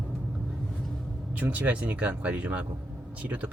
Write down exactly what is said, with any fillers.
중치가 있으니까 관리 좀 하고 치료도